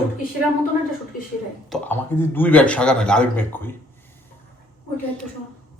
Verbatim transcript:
শুটকি শিরার মতো না, এটা শুটকি শিরাই। তো আমাকে যদি দুই ব্যাগ শাক আনাইলে আরেক ব্যাগ কই? ওটাই তো শোনো।